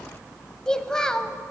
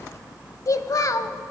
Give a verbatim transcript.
Igual.